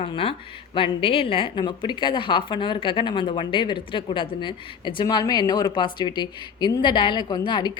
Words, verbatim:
வாங்கினா ஒன் டேயில் நமக்கு பிடிக்காத ஹாஃப் அன் ஹவருக்காக நம்ம அந்த ஒன் டே வெறுத்துடக்கூடாதுன்னு நிஜமாலுமே என்ன ஒரு பாசிட்டிவிட்டி. இந்த டயலாக் வந்து அடிக்க